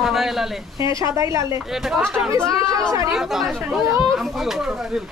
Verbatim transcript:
সাদাই লালে হ্যাঁ সাদাই লালে এটা কাস্টমাইজ স্পেশাল শাড়ি